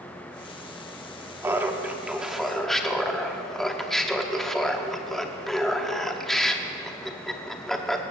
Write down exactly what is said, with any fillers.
I don't need no fire starter. I can start the fire with my bare hands.